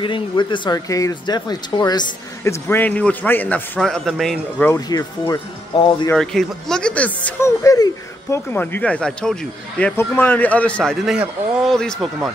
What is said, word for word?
With this arcade, it's definitely tourist. It's brand new. It's right in the front of the main road here for all the arcades. But look at this, so many Pokemon. You guys, I told you, they had Pokemon on the other side. Then they have all these Pokemon.